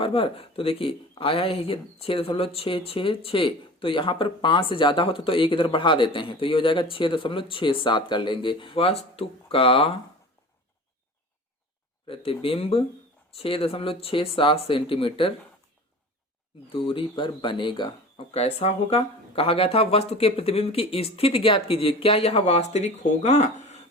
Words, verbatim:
बार बार, तो देखिए आया है ये छः दशमलव छः छः छः, तो यहाँ पर पाँच से ज़्यादा हो तो, तो एक इधर बढ़ा देते हैं, तो ये हो जाएगा छः दशमलव छः सात कर लेंगे। वस्तु का प्रतिबिंब छः दशमलव छः सात सेंटीमीटर दूरी पर बनेगा। और कैसा होगा? कहा गया था वस्तु के प्रतिबिंब की स्थिति ज्ञात कीजिए, क्या यह वास्तविक होगा?